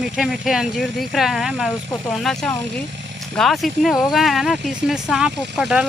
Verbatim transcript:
मीठे मीठे अंजीर दिख रहे हैं, मैं उसको तोड़ना चाहूँगी। घास इतने हो गए हैं ना कि इसमें सांप का डर